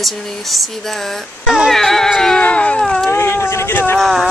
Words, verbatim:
You're gonna see that.